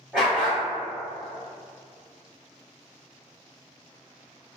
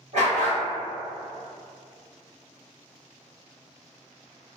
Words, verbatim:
(no speech)